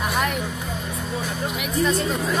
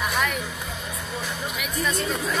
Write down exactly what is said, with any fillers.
Hi.